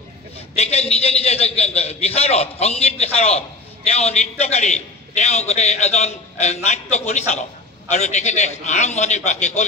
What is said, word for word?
তেখেত নিজে নিজে বিহাৰত সংগীত বিহাৰত তেওঁ নৃত্যকাৰী তেওঁ গোটেই এজন নাট্য পৰিচালক আৰু তেখেতে আৰম্ভণিৰ পৰা শেষলৈ